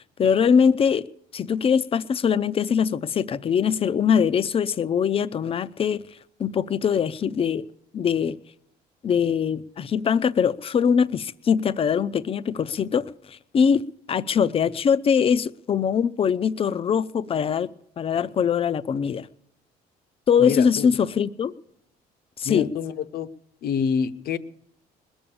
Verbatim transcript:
Pero realmente, si tú quieres pasta, solamente haces la sopa seca, que viene a ser un aderezo de cebolla, tomate, un poquito de ají, de, de, de ají panca, pero solo una pizquita para dar un pequeño picorcito. Y achote. Achote es como un polvito rojo para dar, para dar color a la comida. Todo eso se Mira hace un tú, sofrito. mira Sí, tú, mira tú. ¿Y qué?